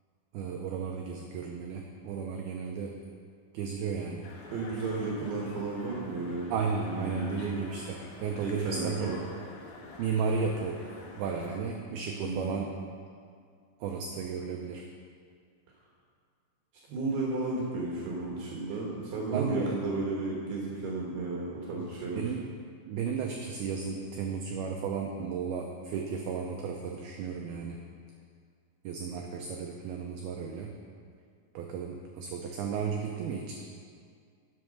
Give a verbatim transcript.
e, oralarda gezip görülmeli. Oralar genelde geziliyor yani. En güzel yapılar falan var mı? Aynen, aynen dediğim gibi işte. Ben Kadıköy'de mimari yapı var yani. Işıklı falan. Orası da görülebilir. İşte Muğla'ya falan gitmeyi düşünüyorum onun dışında. Sen var mı yakında böyle bir gezi planın veya o tarz bir şeyler? Benim, benim de açıkçası yazın Temmuz civarı falan Muğla, Fethiye falan o tarafları düşünüyorum yani. Yazın arkadaşlarla bir planımız var öyle. Bakalım nasıl olacak. Sen daha önce gittin mi hiç?